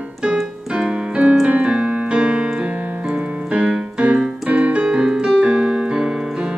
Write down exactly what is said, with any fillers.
(no speech)